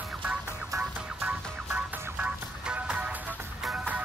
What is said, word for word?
(no speech)